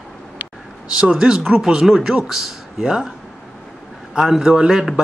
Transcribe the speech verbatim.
So this group was no jokes, yeah, and they were led by